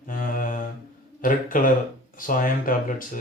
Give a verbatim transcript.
red colour so iron tablets